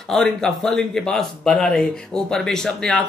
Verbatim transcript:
और इनका फल इनके पास बना रहे। वो परमेश्वर अपने